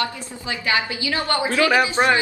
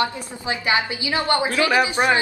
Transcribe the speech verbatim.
and stuff like that. But you know what? We're we don't have fries.